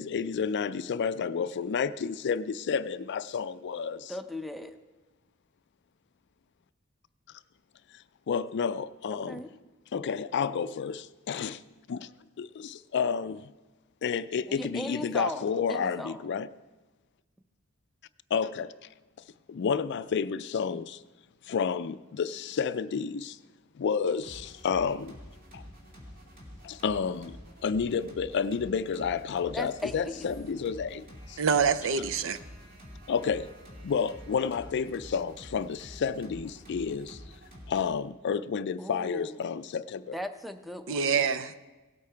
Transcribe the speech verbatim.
eighties or nineties. Somebody's like, well, from nineteen seventy-seven, my song was. Don't do that. Well, no. Um, okay. okay, I'll go first. um, and it, it could be either gospel or R and B, right? Okay. One of my favorite songs from the seventies was um, um, Anita Anita Baker's "I Apologize." That's is that seventies or is that eighties? No, that's eighties, sir. Okay. Well, one of my favorite songs from the seventies is um, Earth, Wind and Fire's um, "September." That's a good one. Yeah.